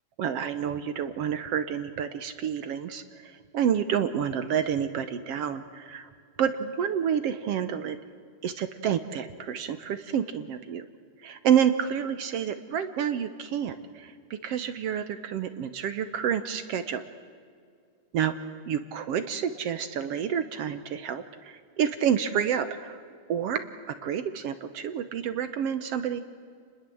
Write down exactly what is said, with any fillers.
Well, I know you don't want to hurt anybody's feelings and you don't want to let anybody down, but one way to handle it is to thank that person for thinking of you. And then clearly say that right now you can't because of your other commitments or your current schedule. Now, you could suggest a later time to help if things free up. Or a great example, too, would be to recommend somebody